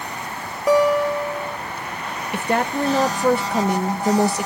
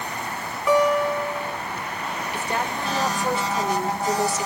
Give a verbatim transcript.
If that were not forthcoming, the most